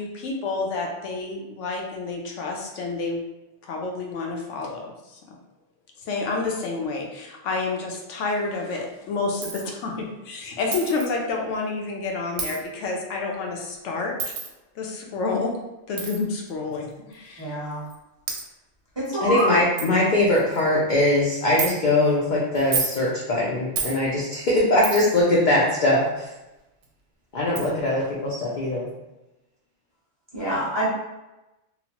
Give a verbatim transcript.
people that they like and they trust and they probably want to follow. So, same, I'm the same way. I am just tired of it most of the time. And sometimes I don't want to even get on there because I don't want to start the scroll, the doom scrolling. Yeah. It's I think my, my favorite part is I just go and click the search button and I just I just look at that stuff. I don't look at other people's stuff either. Yeah, I